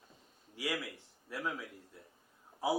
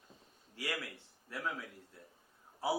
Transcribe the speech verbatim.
diyemeyiz. Dememeliyiz de.